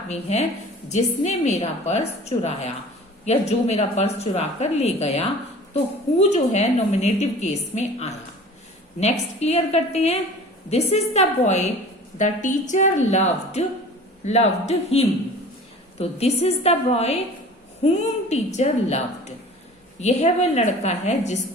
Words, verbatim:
में है जिसने मेरा पर्स चुराया या जो मेरा पर्स चुरा कर ले गया, तो हु जो है नॉमिनेटिव केस में आया। नेक्स्ट क्लियर करते हैं। This is the boy the teacher loved loved him. तो this is the boy whom teacher loved, यह वह लड़का है जिस